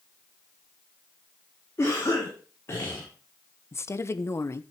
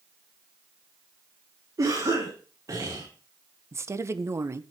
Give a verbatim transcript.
Instead of ignoring,